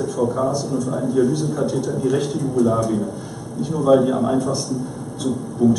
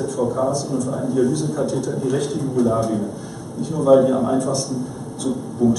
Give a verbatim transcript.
Z V Ks und für einen Dialysekatheter in die rechte Jugularvene. Nicht nur, weil die am einfachsten zu punktieren